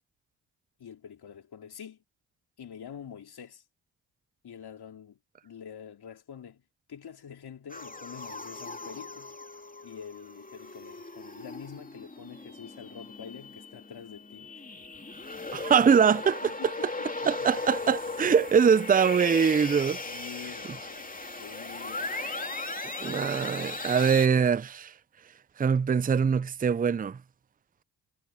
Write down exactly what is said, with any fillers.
Y el perico le responde, sí, y me llamo Moisés. Y el ladrón le responde, ¿qué clase de gente le pone Moisés a un perico? Y el perico le responde, la misma que le pone Jesús al Rottweiler que está atrás de ti. ¡Hala! Eso está bueno. Ay, a ver, déjame pensar uno que esté bueno.